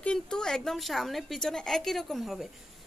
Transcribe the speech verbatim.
কিন্তু একদম সামনে পিছনে একই রকম হবে।